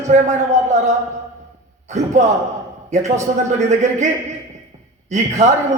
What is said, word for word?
ప్రియమైన వారులారా, కృప ఎట్లా వస్తుందంటే నీ దగ్గరికి, ఈ కార్యము